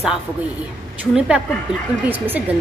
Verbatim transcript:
साफ हो गई है। छूने पे आपको बिल्कुल भी इसमें से गंदगी